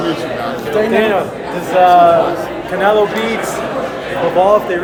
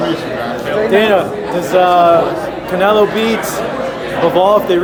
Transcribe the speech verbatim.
Meet you, man. Dana, does uh, Canelo beat Bivol if they